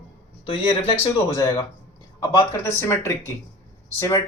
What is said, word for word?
तो ये रिफ्लेक्सिव तो हो जाएगा। अब बात करते हैं सिमेट्रिक की। सिमेट्रिक